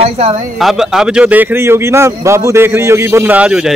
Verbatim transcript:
अब अब जो देख रही होगी ना बाबू देख रही होगी वो नाराज हो जाएगी।